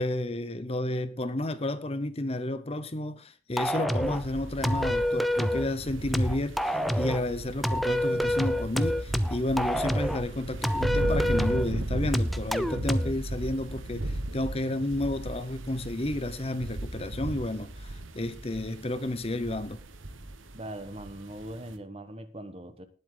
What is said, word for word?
eh, lo de ponernos de acuerdo por un itinerario próximo, eh, eso lo podemos hacer en otra llamada, doctor. Yo quería sentirme bien y agradecerle por todo esto que está haciendo por mí. Y bueno, yo siempre estaré en contacto con usted para que me ayude. Está bien, doctor. Ahorita tengo que ir saliendo porque tengo que ir a un nuevo trabajo que conseguí gracias a mi recuperación. Y bueno, este, espero que me siga ayudando. Dale, hermano, no dudes en llamarme cuando te